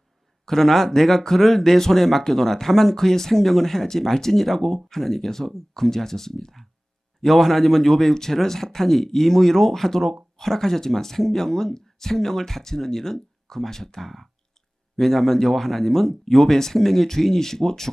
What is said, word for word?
그러나 내가 그를 내 손에 맡겨놓으나 다만 그의 생명은 해하지 말지니라고 하나님께서 금지하셨습니다. 여호와 하나님은 욥의 육체를 사탄이 임의로 하도록 허락하셨지만 생명은 생명을 다치는 일은 금하셨다. 왜냐하면 여호와 하나님은 욥의 생명의 주인이시고